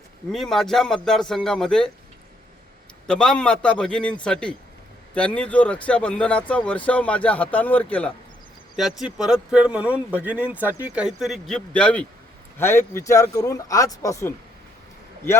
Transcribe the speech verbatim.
मी माझ्या मतदारसंघामध्ये तमाम माता भगिनींसाठी त्यांनी जो रक्षाबंधनाचा वर्षाव माझ्या हातांवर केला त्याची परतफेड म्हणून भगिनींसाठी काहीतरी गिफ्ट द्यावी हा एक विचार करून आजपासून या